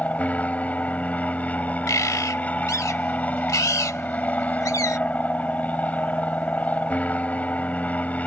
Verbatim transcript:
(no speech)